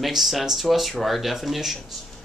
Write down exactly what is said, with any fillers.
makes sense to us through our definitions.